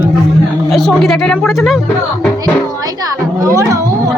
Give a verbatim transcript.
সঙ্গীত একটা নাম পড়েছে না?